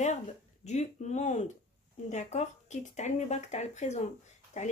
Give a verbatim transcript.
verbe du monde, d'accord, qui t'allume bac t'as le présent.